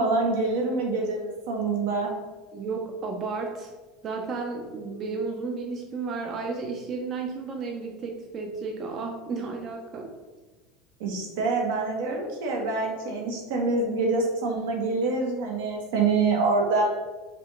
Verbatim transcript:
falan gelir mi gecenin sonunda? Yok abart. Zaten benim uzun bir ilişkim var. Ayrıca iş yerinden kim bana evlilik teklif edecek? Aa ne alaka? İşte ben de diyorum ki belki eniştemiz gece sonuna gelir hani seni orada